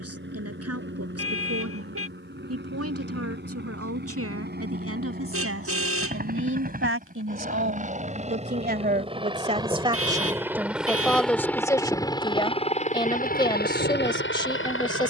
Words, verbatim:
in account books before him. He pointed her to her old chair at the end of his desk and leaned back in his own, looking at her with satisfaction. From her father's position, Thea, Anna began as soon as she and her sister